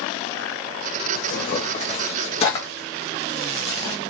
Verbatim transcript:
(no speech)